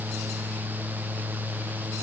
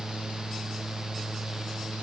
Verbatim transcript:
(no speech)